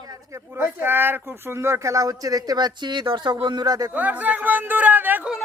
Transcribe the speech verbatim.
আজকে পুরস্কার খুব সুন্দর খেলা হচ্ছে দেখতে পাচ্ছি। দর্শক বন্ধুরা দেখুন, দর্শক বন্ধুরা দেখুন।